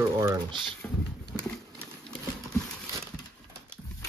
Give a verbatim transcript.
orange.